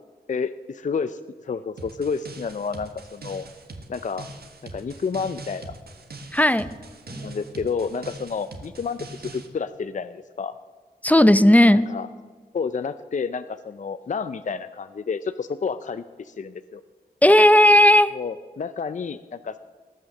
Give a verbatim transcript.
えすごい好き、そうそうそう、すごい好きなのはなんかそのなんかなんか肉まんみたいな、はい、なんですけど、なんかその肉まんって普通ふっくらしてるじゃないですか。そうですね。なんかそうじゃなくて、なんかそのナンみたいな感じでちょっと外はカリッてしてるんですよ。ええー、もう中になんか